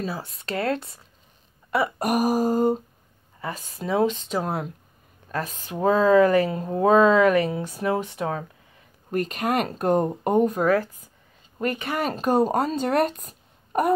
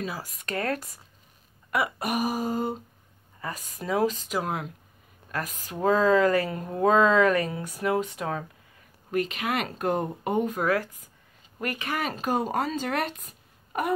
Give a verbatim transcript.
Not scared? Uh-oh! A snowstorm. A swirling, whirling snowstorm. We can't go over it. We can't go under it. Oh!